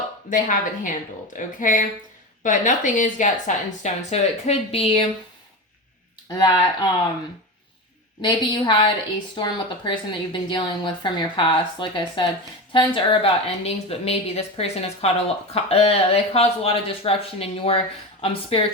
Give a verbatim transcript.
they have it handled, okay? But nothing is yet set in stone. So it could be that um, maybe you had a storm with the person that you've been dealing with from your past. Like I said, tens are about endings, but maybe this person has caught a uh, they caused a lot of disruption in your um spiritual